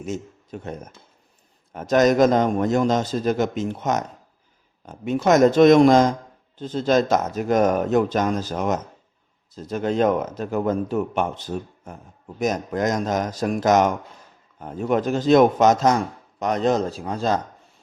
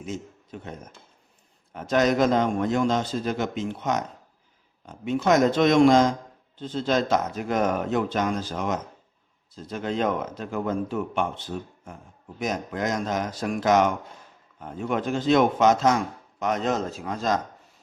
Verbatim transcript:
比例就可以了。啊，再一个呢，我们用到是这个冰块。啊，冰块的作用呢，就是在打这个釉浆的时候啊，使这个釉啊这个温度保持啊不变，不要让它升高。啊，如果这个釉发烫发热的情况下，